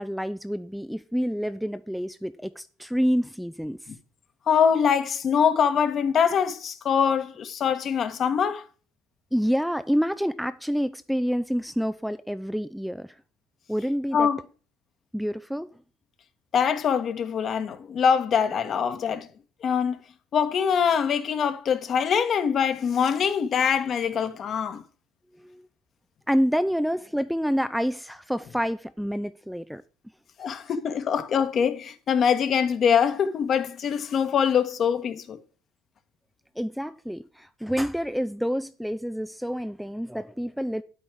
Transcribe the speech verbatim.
our lives would be if we lived in a place with extreme seasons. How like snow covered winters and score searching a summer? Yeah, imagine actually experiencing snowfall every year. Wouldn't be that Oh, beautiful? that's all beautiful. I know. Love that. I love that. And walking, uh, waking up to silent and bright morning, that magical calm. And then, you know, slipping on the ice for five minutes later. Okay, okay. The magic ends there, but still, snowfall looks so peaceful. Exactly. Winter is those places is so intense that people lit-